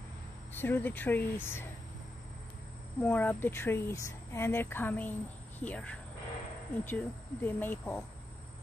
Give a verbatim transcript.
through the trees, more up the trees, and they're coming here into the maple.